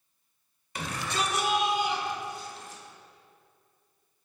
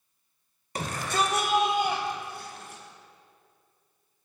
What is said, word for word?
(no speech)